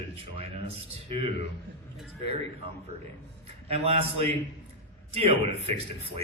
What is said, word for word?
to join us too. It's very comforting. And lastly, deal with fixed inflation.